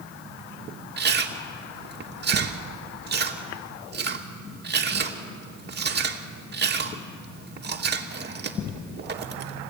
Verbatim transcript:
(no speech)